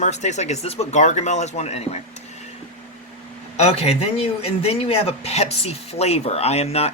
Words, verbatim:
Smurfs taste like? Is this what Gargamel has wanted? Anyway. Okay, then you, and then you have a Pepsi flavor. I am not